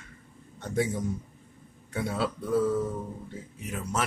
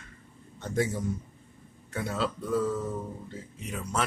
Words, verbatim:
I think I'm gonna upload either Monday